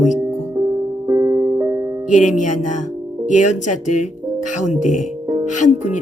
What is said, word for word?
있고 예레미야나 예언자들 가운데 한 분이